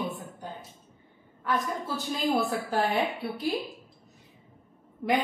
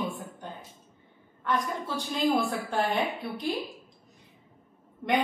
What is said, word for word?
हो सकता है, आजकल कुछ नहीं हो सकता है, क्योंकि